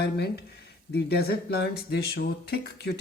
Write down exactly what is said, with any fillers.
environment. The desert plants, they show thick cuticle